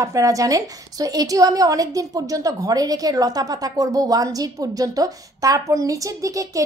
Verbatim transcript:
আপনারা জানেন। সো এটিও আমি অনেক দিন পর্যন্ত ঘরে রেখে লতা পাতা করব ওয়ান জির পর্যন্ত, তারপর নিচের দিকে